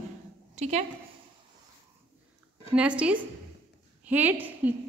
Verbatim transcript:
ठीक है। Next is hate